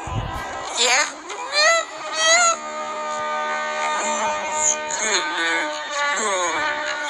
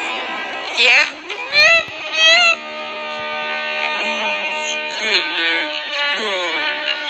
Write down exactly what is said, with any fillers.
Yeah.